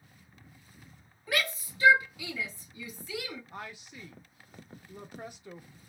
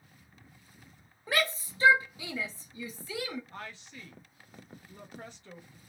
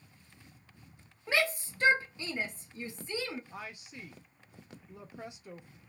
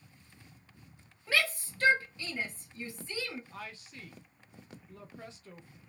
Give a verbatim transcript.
Mister Penis, you seem... I see. La presto,